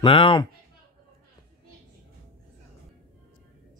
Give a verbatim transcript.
Now.